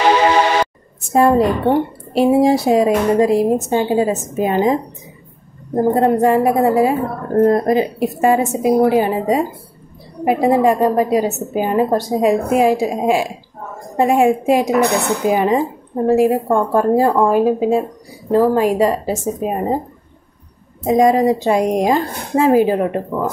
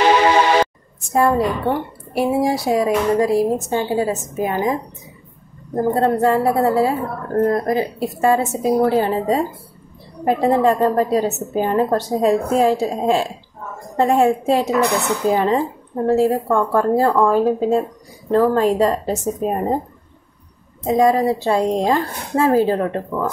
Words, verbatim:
അസ്സലാമു ഇന്ന് ഞാൻ ഷെയർ ചെയ്യുന്നത് ഒരു ഈവനിങ് സ്നാക്കിൻ്റെ റെസിപ്പിയാണ്. നമുക്ക് റംസാനിലൊക്കെ നല്ല ഒരു ഇഫ്താർ റെസിപ്പിയും കൂടിയാണിത്. പെട്ടെന്ന് ഉണ്ടാക്കാൻ പറ്റിയ റെസിപ്പിയാണ്. കുറച്ച് ഹെൽത്തി ആയിട്ട് നല്ല ഹെൽത്തി ആയിട്ടുള്ള റെസിപ്പിയാണ്. നമ്മളിതിൽ കുറഞ്ഞ ഓയിലും പിന്നെ നോ മൈദ റെസിപ്പിയാണ്. എല്ലാവരും ഒന്ന് ട്രൈ ചെയ്യുക. ഞാൻ വീഡിയോയിലോട്ട് പോവാം.